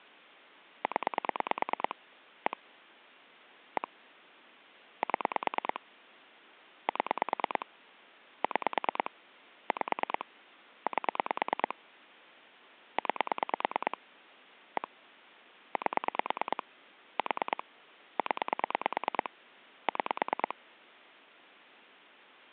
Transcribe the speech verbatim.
(no speech)